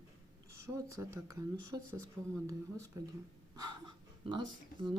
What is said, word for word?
Що це таке? Ну що це з погодою, господі? Нас знову